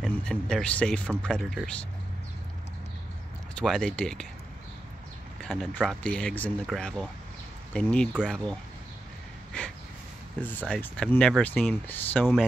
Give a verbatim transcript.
and, and they're safe from predators. That's why they dig. Kind of drop the eggs in the gravel. They need gravel. This is, I've never seen so many